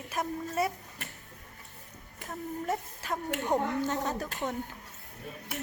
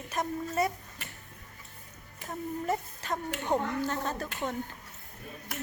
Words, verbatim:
ทำเล็บทำเล็บทำผมนะคะทุกคน